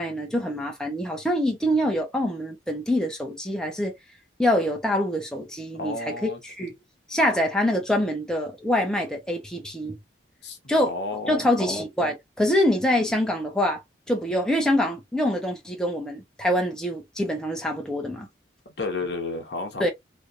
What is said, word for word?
呢，就很麻烦，你好像一定要有澳门本地的手机，还是要有大陆的手机，你才可以去下载它那个专门的外卖的 A P P， 就就超级奇怪。可是你在香港的话就不用，因为香港用的东西跟我们台湾的基基本上是差不多的嘛。对对对对，好像差不多。对，